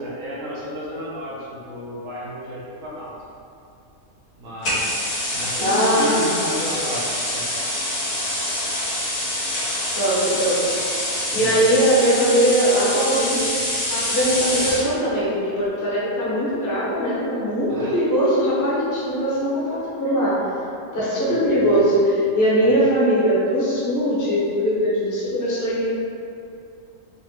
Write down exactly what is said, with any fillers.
É, não, eu sou da Zona Norte, do bairro Jardim Planalto. Mas, mas eu não Ah, conheço muito bem as roças. pronto, pronto. E aí a minha família atualmente está fazendo essa mesma coisa também, porque Porto Alegre está muito bravo, né? Tá muito perigoso, rapaz, gente, o negócio não tá fácil lá. Tá super perigoso. E a minha família do sul, de, do Rio Grande do Sul, começou a ir